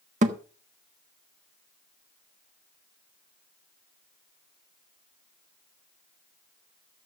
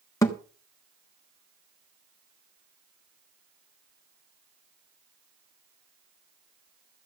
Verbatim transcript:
(no speech)